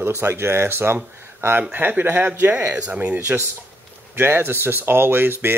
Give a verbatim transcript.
It looks like Jazz, so I'm, I'm happy to have Jazz. I mean, it's just, Jazz has just always been